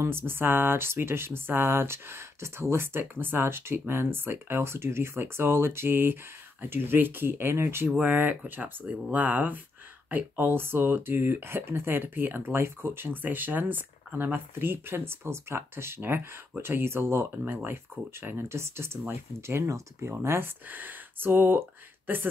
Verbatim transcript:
massage, Swedish massage, just holistic massage treatments. Like I also do reflexology, I do Reiki energy work, which I absolutely love. I also do hypnotherapy and life coaching sessions, and I'm a three principles practitioner, which I use a lot in my life coaching and just, just in life in general, to be honest. So this is